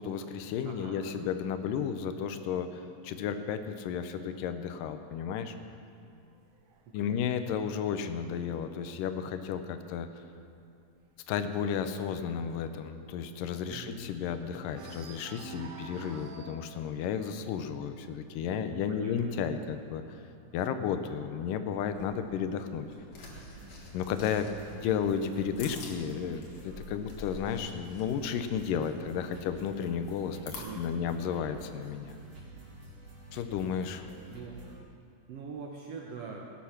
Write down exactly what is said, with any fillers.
В воскресенье я себя гноблю за то, что четверг-пятницу я все-таки отдыхал, понимаешь? И мне это уже очень надоело. То есть я бы хотел как-то стать более осознанным в этом. То есть разрешить себе отдыхать, разрешить себе перерывы, потому что, ну, я их заслуживаю все-таки. Я, я не лентяй, как бы. Я работаю, мне бывает надо передохнуть. Но когда я делаю эти передышки, э, это как будто, знаешь, ну лучше их не делать, тогда хотя бы внутренний голос так на- не обзывается на меня. Что думаешь? Ну, ну, вообще, да.